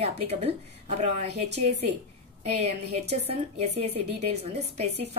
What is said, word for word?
applicable. அப்புறம் H A C H S N S A C details வந்து specify